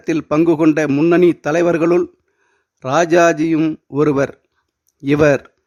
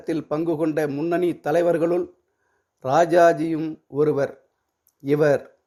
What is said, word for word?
போராட்டத்தில் பங்கு கொண்ட முன்னணி தலைவர்களுள் ராஜாஜியும் ஒருவர். இவர்